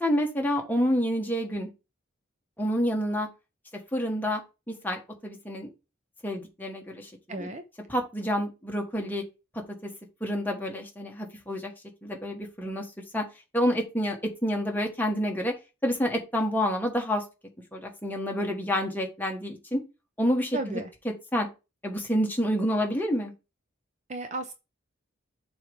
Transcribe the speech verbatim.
Sen mesela onun yeneceği gün, onun yanına, işte, fırında misal o tabii senin sevdiklerine göre şekilli, Evet. işte, patlıcan, brokoli, patatesi fırında, böyle, işte, hani, hafif olacak şekilde, böyle, bir fırına sürsen ve onu etin ya etin yanında, böyle, kendine göre tabii sen etten bu anlamda daha az tüketmiş olacaksın. Yanına, böyle, bir yancı eklendiği için. Onu bu şekilde Tabii. tüketsen, e, bu senin için uygun olabilir mi? Eee, as